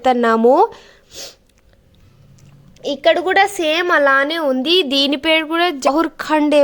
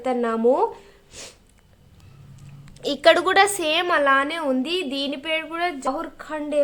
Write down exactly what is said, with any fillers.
చేస్తున్నాము. ఇక్కడ కూడా సేమ్ అలానే ఉంది. దీని పేరు కూడా జహూర్ ఖండ్